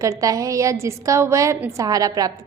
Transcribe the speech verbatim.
करता है या जिसका वह सहारा प्राप्त